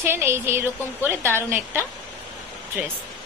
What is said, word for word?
এই যে এরকম করে দারুণ একটা ড্রেস।